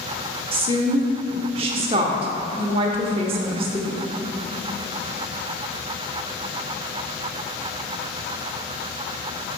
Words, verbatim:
Soon, she stopped and wiped her face in her sleeve.